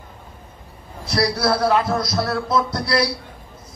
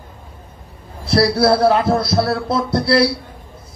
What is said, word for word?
সেই দুই হাজার আঠারো সালের পর থেকেই